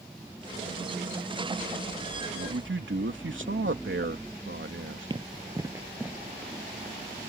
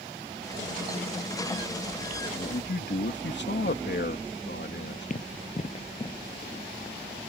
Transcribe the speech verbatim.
What would you do if you saw a bear?